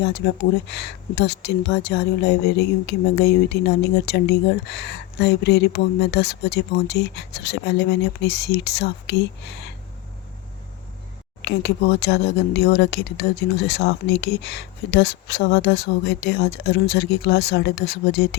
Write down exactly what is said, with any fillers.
आज मैं पूरे दस दिन बाद जा रही हूँ लाइब्रेरी, क्योंकि मैं गई हुई थी नानी घर चंडीगढ़। लाइब्रेरी पहुँच मैं दस बजे पहुँची। सबसे पहले मैंने अपनी सीट साफ़ की, क्योंकि बहुत ज़्यादा गंदी हो रखी थी, दस दिनों से साफ़ नहीं की। फिर दस सवा दस हो गए थे। आज अरुण सर की क्लास साढ़े दस बजे थी।